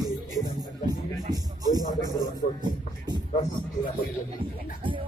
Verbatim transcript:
Terima kasih.